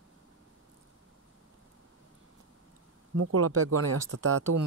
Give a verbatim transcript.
Mukulabegoniasta tää tumma